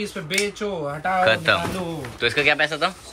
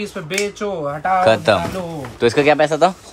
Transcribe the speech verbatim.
इस पे बेचो, हटाओ, तो इसका क्या पैसा था?